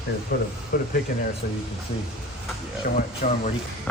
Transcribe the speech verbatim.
Here, put a put a pick in there so you can see. Yeah. Show him, show him where he.